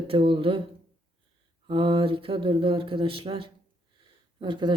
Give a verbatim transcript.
oldu. Harika durdu arkadaşlar. Arkadaşlar